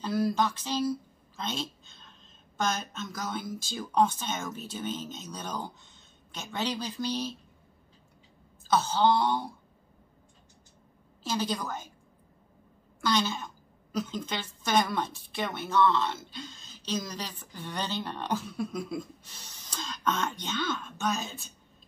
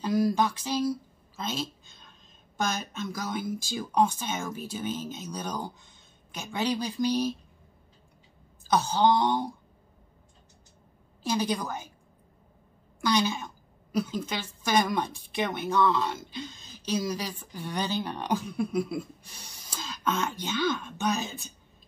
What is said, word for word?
unboxing, right? But I'm going to also be doing a little get ready with me, a haul, and a giveaway. I know. Like, there's so much going on in this video. uh, yeah, but